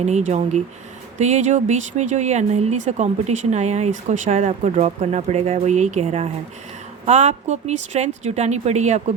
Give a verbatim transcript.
नहीं जाऊँगी। तो ये जो बीच में जो ये अनहेल्दी सा कंपटीशन आया है, इसको शायद आपको ड्रॉप करना पड़ेगा, वो यही कह रहा है। आपको अपनी स्ट्रेंथ जुटानी पड़ेगी, आपको